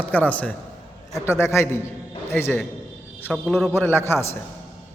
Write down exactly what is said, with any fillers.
চমৎকার আছে, একটা দেখাই দিই। এই যে সবগুলোর উপরে লেখা আছে।